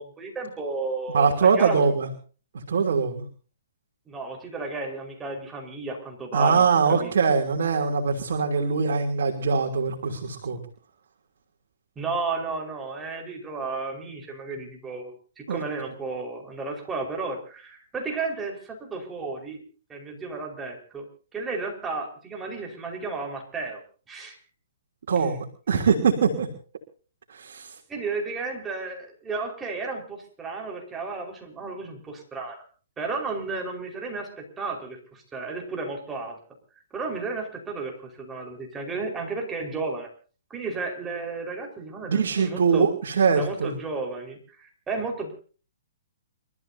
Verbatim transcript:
un po' di tempo Ma l'ha a trovata casa. dove? L'ha trovata dove? No, considera che è un'amica di famiglia, a quanto pare, Ah, ok, capito? non è una persona che lui ha ingaggiato per questo scopo. No, no, no, eh, lui trova amici, e magari tipo, siccome lei Ok. non può andare a scuola per ora, praticamente è saltato fuori, e mio zio me l'ha detto, che lei in realtà si chiama Alice, ma si chiamava Matteo. Come? Quindi praticamente, eh, ok, era un po' strano perché aveva la voce, aveva la voce un po' strana, però non, non mi sarei mai aspettato che fosse, ed è pure molto alta, però non mi sarei mai aspettato che fosse stata una transizione, anche, anche perché è giovane. Quindi se le ragazze si fanno le transizioni Dici tu, molto, da molto certo. giovani, è molto...